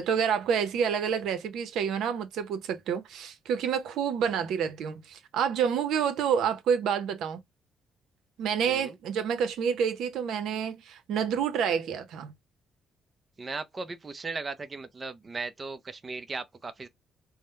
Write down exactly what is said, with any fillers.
तो अगर आपको ऐसी अलग अलग रेसिपीज चाहिए हो ना, आप मुझसे पूछ सकते हो, क्योंकि मैं खूब बनाती रहती हूँ। आप जम्मू के हो तो आपको एक बात बताऊं, मैंने हम्म। जब मैं कश्मीर गई थी तो मैंने नदरू ट्राई किया था। मैं आपको अभी पूछने लगा था कि मतलब मैं तो कश्मीर के आपको काफी